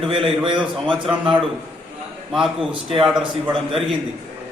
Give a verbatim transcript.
రెండు వేల ఇరవై ఐదవ సంవత్సరం నాడు మాకు స్టే ఆర్డర్స్ ఇవ్వడం జరిగింది.